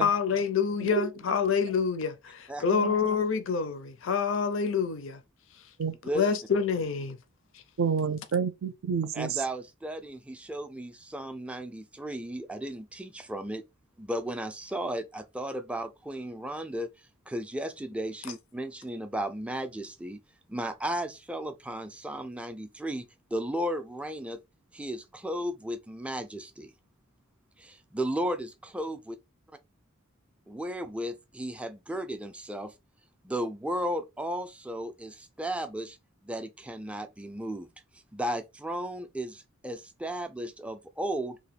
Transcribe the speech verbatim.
Hallelujah, hallelujah. Glory, glory, hallelujah. Bless your name. Lord, thank you, Jesus. As I was studying, he showed me Psalm ninety-three. I didn't teach from it, but when I saw it, I thought about Queen Rhonda, because yesterday she was mentioning about majesty. My eyes fell upon Psalm ninety-three. The Lord reigneth, he is clothed with majesty. The Lord is clothed with strength, wherewith he hath girded himself. The world also established that it cannot be moved. Thy throne is established of old,